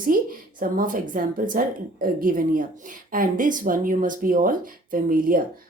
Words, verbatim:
See, some of examples are uh, given here, and this one you must be all familiar.